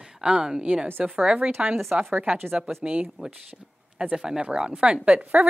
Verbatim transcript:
Um, you know, so for every time the software catches up with me, which as if I'm ever out in front, but for every